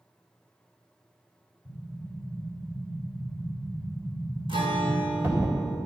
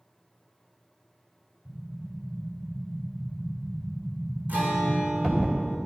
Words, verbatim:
(no speech)